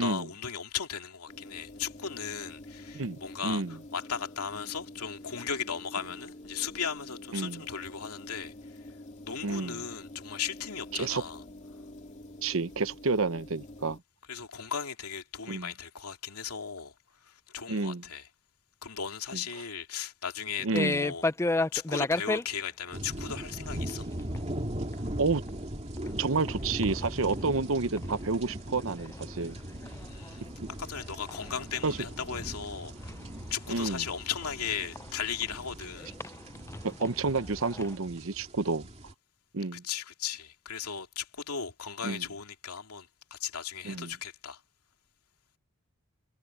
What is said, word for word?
생각보다 음. 운동이 엄청 되는 것 같긴 해. 축구는 음. 뭔가 음. 왔다 갔다 하면서 좀 공격이 넘어가면은 이제 수비하면서 좀 숨 좀 음. 돌리고 하는데 농구는 음. 정말 쉴 틈이 없잖아. 계속, 그치, 계속 뛰어다녀야 되니까. 그래서 건강에 되게 도움이 음. 많이 될 것 같긴 해서 좋은 음. 것 같아. 그럼 너는 사실 나중에 음. 또 Eh, patio de la, de 축구를 la 배울 cárcel. 기회가 있다면 축구도 할 생각이 있어? 어우, 정말 좋지. 사실 어떤 운동이든 다 배우고 싶어, 나는 사실. 아까 전에 너가 건강 때문에 사실, 한다고 해서 축구도 음. 사실 엄청나게 달리기를 하거든. 엄청난 유산소 운동이지, 축구도. 음. 그치 그치. 그래서 축구도 건강에 음. 좋으니까 한번 같이 나중에 해도 음. 좋겠다.